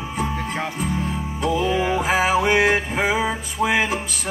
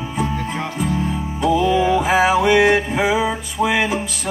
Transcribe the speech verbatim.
Oh, how it hurts when